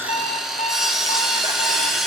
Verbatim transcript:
(no speech)